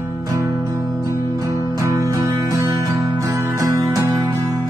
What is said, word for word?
(no speech)